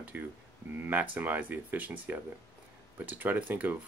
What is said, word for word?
to maximize the efficiency of it. But to try to think of